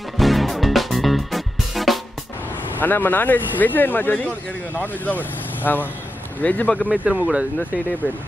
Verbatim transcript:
அண்ணா நம்ம non veg veg வேணுமா ஜோதி? Non veg தான் வேணும். ஆமாம், வெஜ் பக்கமே திரும்பக்கூடாது, இந்த சைடே போயிடலாம்.